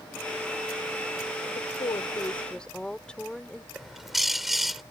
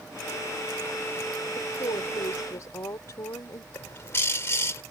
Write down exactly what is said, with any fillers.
The poor face was all torn and